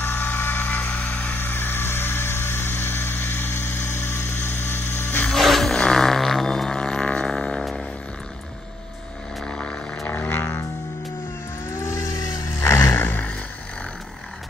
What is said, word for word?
(no speech)